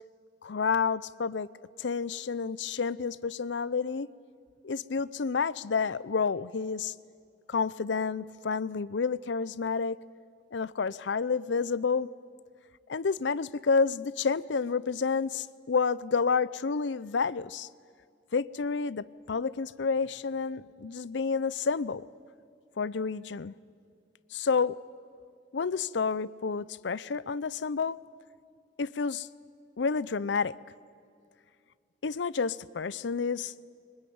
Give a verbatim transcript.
crowds public attention and champions personality is built to match that role. He is confident, friendly, really charismatic, and of course highly visible. And this matters because the champion represents what Galar truly values: victory, the public inspiration, and just being a symbol for the region. So, when the story puts pressure on the symbol, it feels really dramatic. It's not just a person, it's